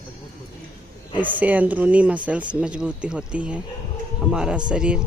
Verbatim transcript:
इससे अंदरूनी मसल्स मजबूती होती है, हमारा शरीर